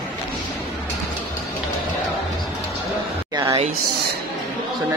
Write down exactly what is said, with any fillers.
Guys, so